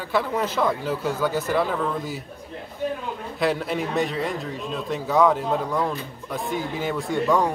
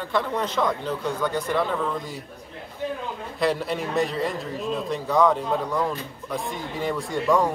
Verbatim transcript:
I kind of went shocked, you know, because like I said, I never really had any major injuries, you know, thank God, and let alone a see, being able to see a bone.